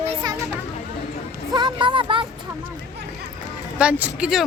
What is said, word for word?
Sen bana bak, tamam. Ben çık gidiyorum.